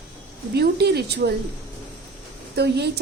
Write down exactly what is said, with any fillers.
beauty ritual, तो ये